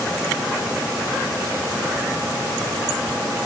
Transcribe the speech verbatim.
(no speech)